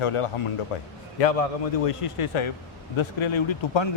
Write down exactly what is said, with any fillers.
ठेवलेला हा मंडप आहे. या भागामध्ये वैशिष्ट्य साहेब, दसऱ्याला एवढी तुफान